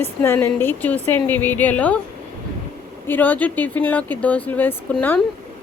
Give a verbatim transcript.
చూస్తున్నానండి, చూసేయండి వీడియోలో. ఈరోజు టిఫిన్లోకి దోశలు వేసుకున్నాం.